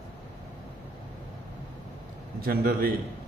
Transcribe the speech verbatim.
Generally,